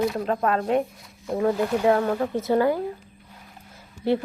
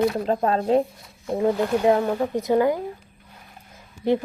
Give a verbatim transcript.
তোমরা পারবে, এগুলো দেখে দেওয়ার মতো কিছু নয়।